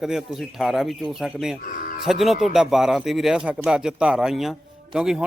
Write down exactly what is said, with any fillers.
ਸਕਦੇ ਹੋ ਤੁਸੀਂ, ਅਠਾਰਾਂ ਵੀ ਚੋ ਸਕਦੇ ਆ। ਸੱਜਣੋ ਤੁਹਾਡਾ ਬਾਰਾਂ ਤੇ ਵੀ ਰਹਿ ਸਕਦਾ। ਅੱਜ ਧਾਰਾਂ ਆਈਆਂ ਕਿਉਂਕਿ ਹੁਣ